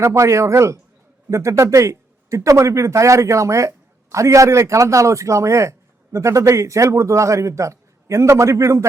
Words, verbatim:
எடப்பாடி அவர்கள் இந்த திட்டத்தை திட்ட மதிப்பீடு தயாரிக்கலாமே, அதிகாரிகளை கலந்தாலோசிக்கலாமே இந்த திட்டத்தை செயல்படுத்துவதாக அறிவித்தார். எந்த மதிப்பீடும்